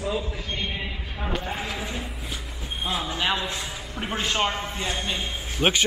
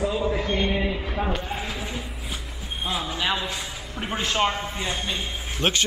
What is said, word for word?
Both that came in kind of lagging with it. Um, and now looks pretty, pretty sharp if you ask me. Looks